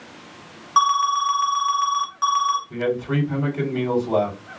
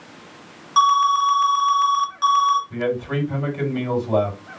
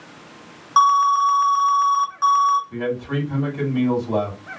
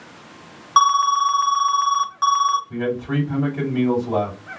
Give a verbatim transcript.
We had three pemmican meals left.